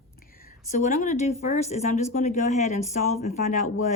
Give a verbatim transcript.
So what I'm going to do first is I'm just going to go ahead and solve and find out what